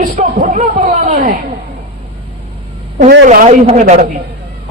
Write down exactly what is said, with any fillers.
इसको घुटनों पर लाना है। वो लड़ाई हमें लड़नी है।